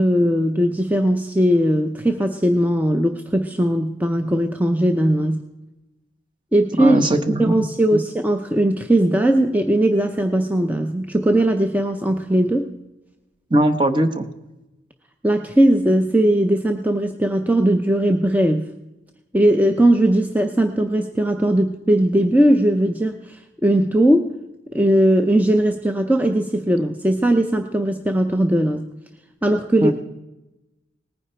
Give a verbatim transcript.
heu, de différencier, heu, très facilement l'obstruction par un corps étranger d'un asthme. Et puis Ouais, il c'est faut vrai que différencier mmh. aussi entre une crise d'asthme et une exacerbation d'asthme. Tu connais la différence entre les deux? Non, pas du tout. La crise, c'est des symptômes respiratoires de durée brève. Et euh, quand je dis sy- symptômes respiratoires depuis le début, je veux dire une toux, euh, une gêne respiratoire et des sifflements. C'est ça les symptômes respiratoires de l'asthme. Alors que les Mmh.